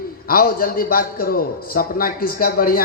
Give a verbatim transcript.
आओ जल्दी बात करो, सपना किसका बढ़िया